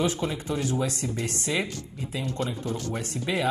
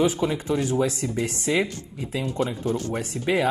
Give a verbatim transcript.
dois conectores U S B C e tem um conector U S B A.